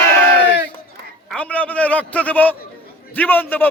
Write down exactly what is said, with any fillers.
আমরা আমাদের রক্ত দেব, জীবন দেব।